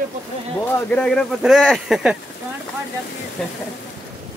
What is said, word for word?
वो अगरे अगरे पत्थरे फाट जाती है।